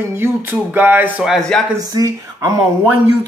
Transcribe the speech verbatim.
YouTube, guys. So as y'all can see, I'm on one YouTube.